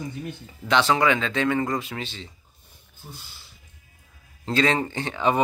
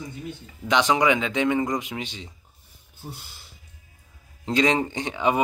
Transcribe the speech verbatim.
Dasongkor Entertainment Group semisi. Ngirin apa